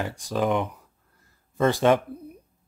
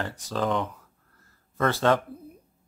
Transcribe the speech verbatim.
Alright, so first up,